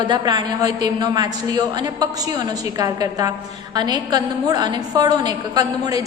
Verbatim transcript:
બધા પ્રાણીઓ હોય તેમનો માછલીઓ અને પક્ષીઓનો શિકાર કરતા અને કંદમૂળ અને ફળોને કંદમૂળ એ